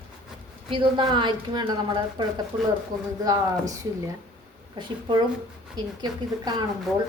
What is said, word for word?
ഇതൊന്നും ആയിരിക്കും വേണ്ട, നമ്മുടെ ഇപ്പോഴത്തെ പിള്ളേർക്കൊന്നും ഇത് ആവശ്യമില്ല. പക്ഷെ ഇപ്പോഴും എനിക്കൊക്കെ ഇത് കാണുമ്പോൾ